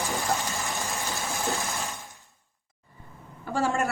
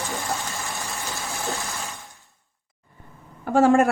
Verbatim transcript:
അപ്പോൾ നമ്മുടെ